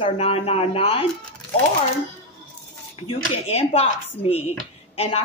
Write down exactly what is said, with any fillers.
are nine nine nine, or you can inbox me and I